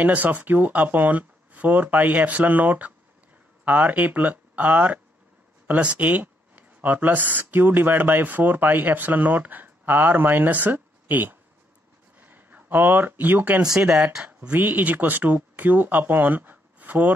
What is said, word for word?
minus of q upon four pi epsilon naught r a plus r plus a और plus q divide by four pi epsilon not r minus a, और you can say that v is equals to q upon four